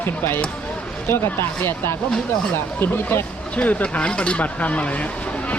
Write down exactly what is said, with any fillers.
ขึ้นไปตัวกระตากเนี่ยตากก็มุกเอาละขึ้นอีแท็กชื่อสถานปฏิบัติธรรมอะไรฮะ